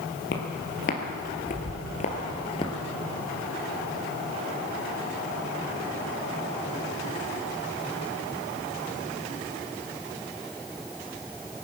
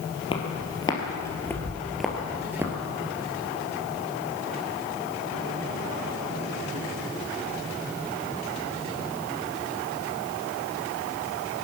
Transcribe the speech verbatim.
(no speech)